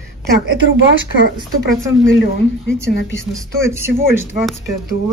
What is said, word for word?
Так, эта рубашка стопроцентный лен. Видите, написано, стоит всего лишь двадцать пять долларов.